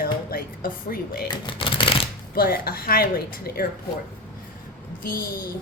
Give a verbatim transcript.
like a freeway, but a highway to the airport. The